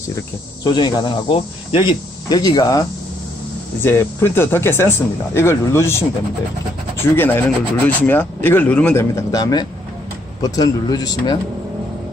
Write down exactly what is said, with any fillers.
이렇게 조정이 가능하고, 여기 여기가 이제 프린터 덮개 센서입니다. 이걸 눌러주시면 됩니다. 이렇게 주개나 이런 걸 눌러주시면, 이걸 누르면 됩니다. 그 다음에 버튼 눌러주시면